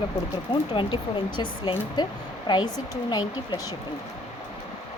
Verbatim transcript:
கொடுத்துருக்கோம். Twenty four inches length. Price two ninety plus shipping.